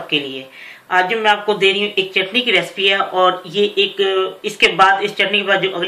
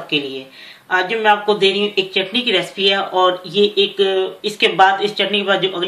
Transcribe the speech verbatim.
के लिए आज मैं आपको दे रही हूँ एक चटनी की रेसिपी है। और ये एक इसके बाद इस चटनी के बाद जो